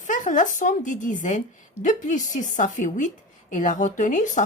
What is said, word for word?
Faire la somme des dizaines. deux plus six, ça fait huit. Et la retenue, ça